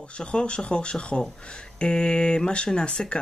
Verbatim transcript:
שחור, שחור, שחור. מה שנעשה כאן.